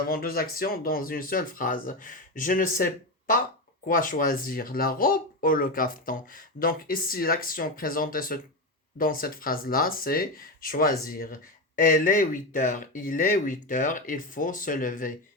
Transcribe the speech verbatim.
Nous avons deux actions dans une seule phrase. Je ne sais pas quoi choisir, la robe ou le caftan. Donc ici, l'action présentée dans cette phrase-là, c'est choisir. Elle est huit heures, il est huit heures, il faut se lever.